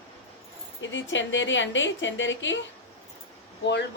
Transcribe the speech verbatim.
ఇది చందేరి అండి, చందేరికి గోల్డ్